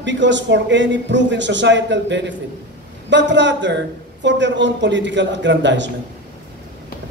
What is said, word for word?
because for any proven societal benefit, but rather for their own political aggrandizement.